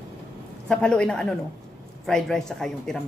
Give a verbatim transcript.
Sa paluin ng ano no, fried rice saka yung tiramisu.